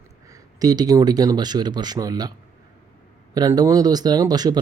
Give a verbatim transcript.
തീറ്റയ്ക്കും കുടിക്കൊന്നും പശു ഒരു പ്രശ്നമില്ല. രണ്ട് മൂന്ന് ദിവസത്തിനകം പശു